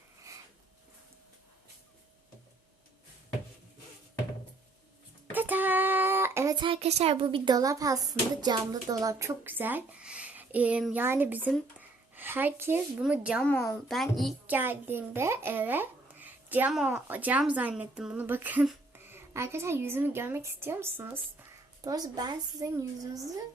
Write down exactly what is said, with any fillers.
Evet arkadaşlar, bu bir dolap aslında. Camlı dolap, çok güzel. Ee, yani bizim herkes bunu cam ol. Ben ilk geldiğimde eve cam o, cam zannettim bunu, bakın. Arkadaşlar yüzümü görmek istiyor musunuz? Doğrusu ben sizin yüzünüzü